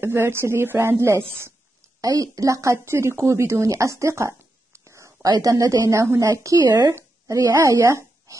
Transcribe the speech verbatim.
virtually friendless أي لقد تركوا بدون أصدقاء. وأيضا لدينا هنا care رعاية